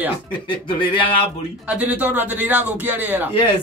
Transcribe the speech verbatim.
Yeah. To the area Aburi. I didn't know that the area of Kiara. Yes.